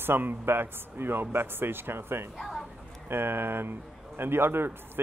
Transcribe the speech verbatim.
some back, you know, backstage kind of thing. And and the other thing